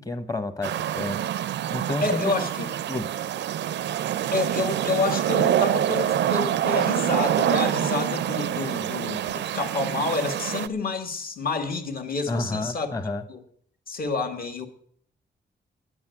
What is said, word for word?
pequeno para anotar essa ideia. Então, é, eu acho que tudo. É, eu, eu acho que eu dei risada, né? A risada do, do Capão Mal era sempre mais maligna mesmo, uh-huh, assim, sabe? Uh-huh. Tipo, sei lá, meio